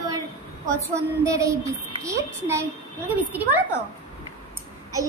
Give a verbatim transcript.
তোর পছন্দের এই বিস্কিট না, তোকে বিস্কিটই বলো তো? এই